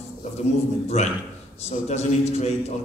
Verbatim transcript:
of the movement. Right. So doesn't it create all